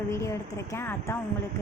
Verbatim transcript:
Video எடுத்திருக்கேன். அதான் உங்களுக்கு